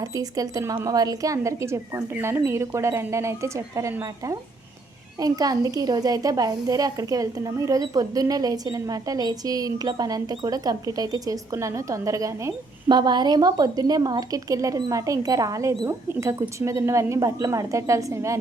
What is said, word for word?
తీసుకెళ్తున్న మా అమ్మ వాళ్ళకి అందరికీ చెప్పుకుంటున్నాను, మీరు కూడా రండి అని అయితే చెప్పారనమాట. ఇంకా అందుకే ఈరోజు అయితే బయలుదేరి అక్కడికే వెళ్తున్నాము. ఈరోజు పొద్దున్నే లేచానమాట. లేచి ఇంట్లో పని అంతా కూడా కంప్లీట్ అయితే చేసుకున్నాను తొందరగానే. మా వారేమో పొద్దున్నే మార్కెట్కి వెళ్ళారనమాట, ఇంకా రాలేదు. ఇంకా కుర్చీ మీద ఉన్నవన్నీ బట్టలు మడతెట్టాల్సినవి